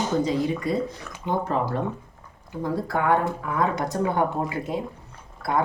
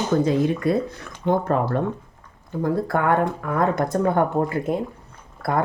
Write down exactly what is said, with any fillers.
கொஞ்சம் இருக்குது, no problem. நம்ம வந்து காரம் ஆறு பச்சை மிளகா போட்டிருக்கேன்.